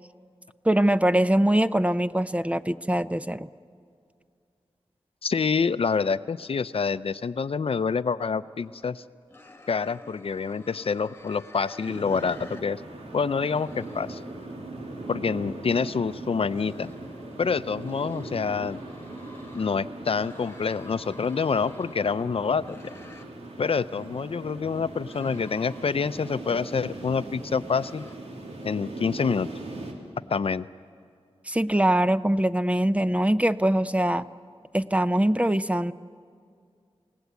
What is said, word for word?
pero me parece muy económico hacer la pizza desde cero. Sí, la verdad es que sí, o sea, desde ese entonces me duele pagar pizzas caras porque obviamente sé lo, lo fácil y lo barato que es. Bueno, no digamos que es fácil, porque tiene su, su mañita, pero de todos modos, o sea, no es tan complejo. Nosotros demoramos porque éramos novatos ya, pero de todos modos yo creo que una persona que tenga experiencia se puede hacer una pizza fácil en quince minutos, hasta menos. Sí, claro, completamente, ¿no? Y que pues, o sea, estamos improvisando.